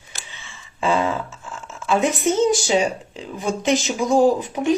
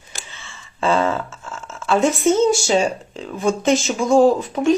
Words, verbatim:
Але все інше, от те, що було в публічній,